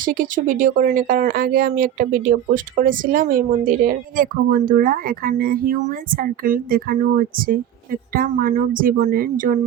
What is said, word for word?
বেশি কিছু ভিডিও করিনি, কারণ আগে আমি একটা ভিডিও পোস্ট করেছিলাম এই মন্দিরের। দেখো বন্ধুরা, এখানে হিউম্যান সার্কেল দেখানো হচ্ছে, একটা মানব জীবনের জন্ম